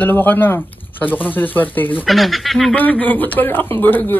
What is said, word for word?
Dalawa ka na. Masyado ka nang siniswerte. Ito ka na. Burger. Ba't wala akong burger?